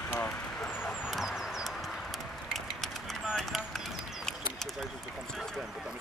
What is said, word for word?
No. Jeszcze muszę zajrzeć do tamtych stron, bo tam